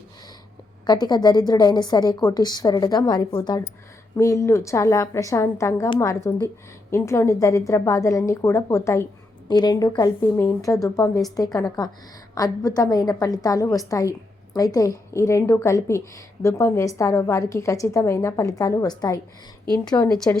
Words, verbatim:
కటిక దరిద్రుడైనా సరే కోటీశ్వరుడిగా మారిపోతాడు. మీ ఇల్లు చాలా ప్రశాంతంగా మారుతుంది. ఇంట్లోని దరిద్ర బాధలన్నీ కూడా పోతాయి. ఈ రెండు కలిపి మీ ఇంట్లో ధూపం వేస్తే కనుక అద్భుతమైన ఫలితాలు వస్తాయి. అయితే ఈ రెండు కలిపి ధూపం వేస్తారో వారికి ఖచ్చితమైన ఫలితాలు వస్తాయి. ఇంట్లోని చెడు